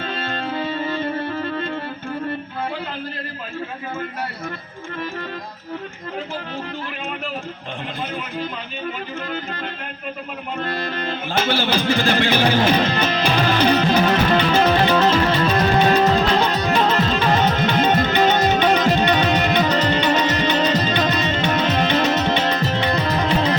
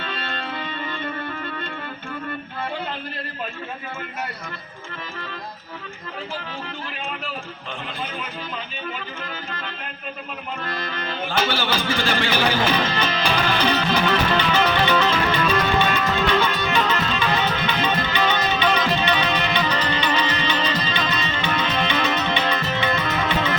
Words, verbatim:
લાગેલો વસ્તી બધા